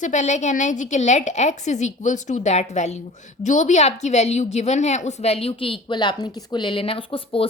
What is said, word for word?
सबसे पहले कहना है जी कि late x is equals to that value, जो भी आपकी वैल्यू गिवन है उस वैल्यू के इक्वल आपने किसको ले लेना है, उसको सपोज